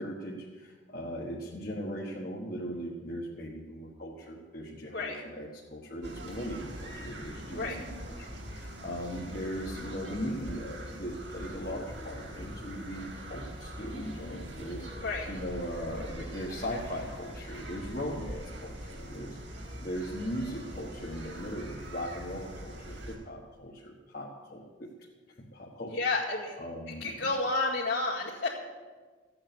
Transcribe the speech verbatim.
heritage. Uh, it's generational. Literally, there's baby boomer culture, there's Right. Generation X culture, there's millennial culture, there's Gen Z Right. culture. Um, there's you know the media that plays a large part into the culture still. You know, there's Right. you know uh, there's sci-fi culture, there's romance culture, there's there's music culture, and then literally rock and roll culture, hip hop culture, pop culture, pop culture. Yeah, I mean, it Um, could go on and on.